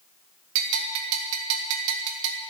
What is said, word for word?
(no speech)